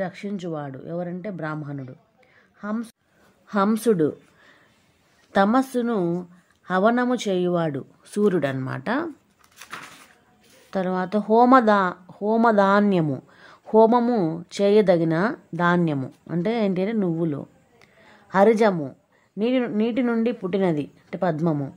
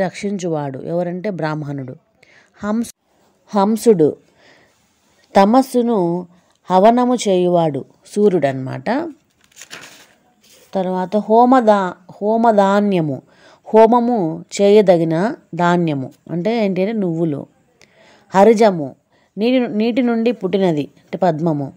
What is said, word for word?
రక్షించువాడు ఎవరంటే బ్రాహ్మణుడు. హంస హంసుడు తమస్సును హవనము చేయువాడు సూర్యుడు అన్నమాట. తర్వాత హోమదా హోమధాన్యము హోమము చేయదగిన ధాన్యము అంటే ఏంటి అంటే నువ్వులు. హరిజము నీటి నీటి నుండి పుట్టినది అంటే పద్మము.